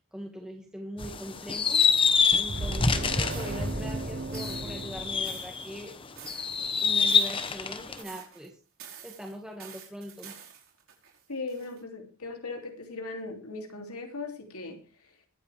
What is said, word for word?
como tú lo dijiste, muy complejo. Entonces, te doy las gracias por, por ayudarme, de verdad que una ayuda excelente y nada, pues estamos hablando pronto. Sí, bueno, pues yo espero que te sirvan mis consejos y que